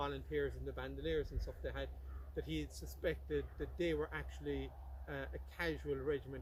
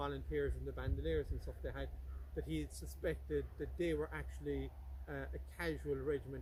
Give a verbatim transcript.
volunteers and the Bandoliers and stuff they had, that he had suspected that they were actually uh, a casual regiment